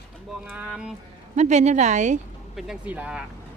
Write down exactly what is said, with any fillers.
มันบ่งามมันเป็นจังไดเป็นจังสี่ล่ะ